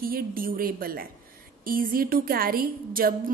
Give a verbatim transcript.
कि ये ड्यूरेबल है, ईजी टू कैरी, जब